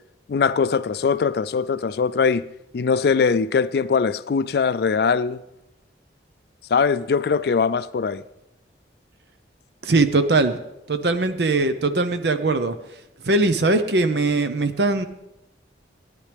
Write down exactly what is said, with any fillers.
una cosa tras otra, tras otra, tras otra, y, y no se le dedica el tiempo a la escucha real, ¿sabes? Yo creo que va más por ahí. Sí, total, totalmente, totalmente de acuerdo. Feli, ¿sabés que me, me están